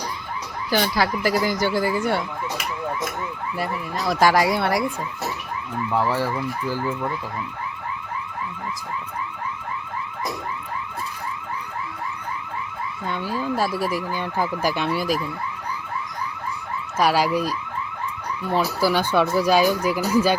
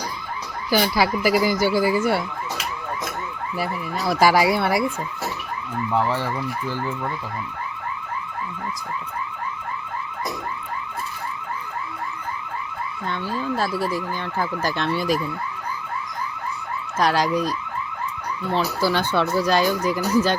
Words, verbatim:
তোমার ঠাকুরটাকে তুমি চোখে দেখেছো? দেখনি না? ও তার আগেই মারা গেছে। বাবা যখন টুয়েলভে পড়ে তখন ছোট। আমিও দাদুকে দেখিনি, আমার ঠাকুরদাকে আমিও দেখিনি। তার আগেই মর্ত না স্বর্গ যাই হোক, যেখানে যাক